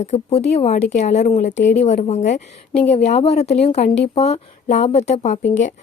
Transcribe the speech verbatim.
புதிய வாடிக்கையாளர் உங்களை தேடி வருவாங்க. நீங்கள் வியாபாரத்துலேயும் கண்டிப்பாக லாபத்தை பார்ப்பீங்க.